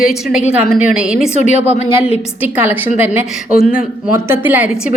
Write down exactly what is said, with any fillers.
ഉപയോഗിച്ചിട്ടുണ്ടെങ്കിൽ comment ചെയ്യണേ. ഇനി studio പോകുമ്പോൾ ഞാൻ ലിപ്സ്റ്റിക് കളക്ഷൻ തന്നെ ഒന്ന് മൊത്തത്തിൽ അരിച്ച്